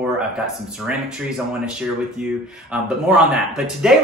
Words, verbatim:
I've got some ceramic trees I want to share with you, um, but more on that. But today